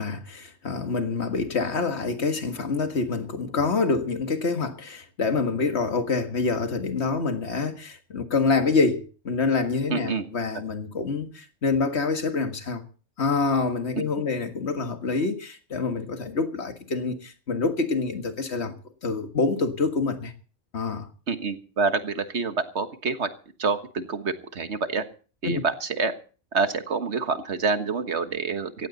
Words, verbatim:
ờ, mình mà bị trả lại cái sản phẩm đó thì mình cũng có được những cái kế hoạch để mà mình biết rồi, ô kê, bây giờ ở thời điểm đó mình đã cần làm cái gì, mình nên làm như thế Ừm, nào ừm. và mình cũng nên báo cáo với sếp ra làm sao. Ờ, mình thấy cái Ừm. vấn đề này cũng rất là hợp lý để mà mình có thể rút lại cái kinh mình rút cái kinh nghiệm từ cái sai lầm từ bốn tuần trước của mình nè. Ờ. Ừm, ừm. Và đặc biệt là khi mà bạn có cái kế hoạch cho cái từng công việc cụ thể như vậy á, thì Ừm. bạn sẽ, à, sẽ có một cái khoảng thời gian, giống như kiểu, để, kiểu